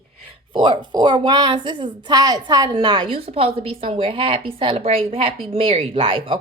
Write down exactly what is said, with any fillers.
Four, four of Wands, this is tied, tied to nine. You're supposed to be somewhere happy, celebrating, happy married life, okay?